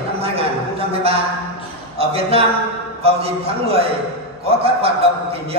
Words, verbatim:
Năm hai nghìn không trăm hai mươi ba, ở Việt Nam vào dịp tháng mười có các hoạt động kỷ niệm